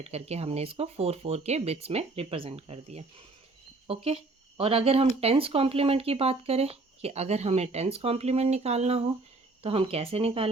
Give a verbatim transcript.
करके हमने इसको फोर फोर के बिट्स में रिप्रेजेंट कर दिया। ओके, और अगर हम टेंस कॉम्प्लीमेंट की बात करें कि अगर हमें टेंस कॉम्प्लीमेंट निकालना हो तो हम कैसे निकालें,